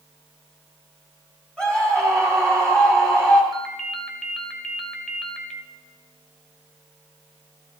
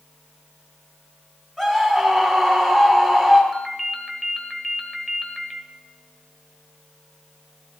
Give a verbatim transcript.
(no speech)